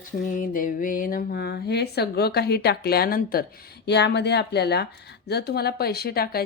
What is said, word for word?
लक्ष्मी देवे नमः हे सगळं काही टाकल्यानंतर यामध्ये आपल्याला जर तुम्हाला पैसे टाकायचे